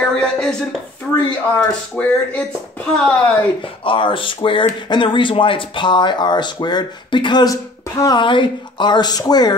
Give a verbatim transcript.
area isn't three r squared, it's pi r squared. And the reason why it's pi r squared, because pi r squared